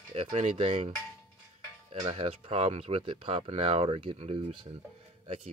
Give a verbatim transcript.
if anything, and I has problems with it popping out or getting loose, and I keep